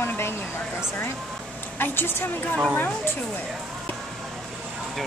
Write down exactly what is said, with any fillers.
I want to bang you, Marcus, alright? I just haven't gotten oh. around to it.